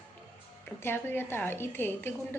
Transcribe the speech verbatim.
त्यावेळी आता इथे ते गुंड